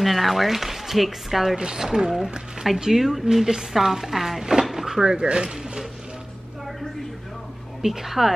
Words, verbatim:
in an hour to take Skylar to school. I do need to stop at Kroger because